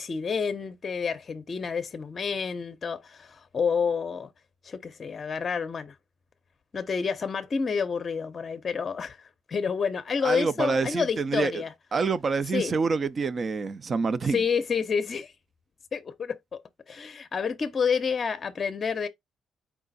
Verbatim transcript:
presidente de Argentina de ese momento, o yo qué sé, agarrar, bueno, no te diría San Martín, medio aburrido por ahí, pero, pero bueno, algo, algo de eso, para decir, algo de tendría, historia. Algo para decir sí. Seguro que tiene San Martín. Sí, sí, sí, sí, seguro. A ver qué podría aprender de